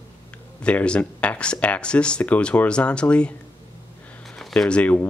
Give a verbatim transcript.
There's an X-axis that goes horizontally. There's a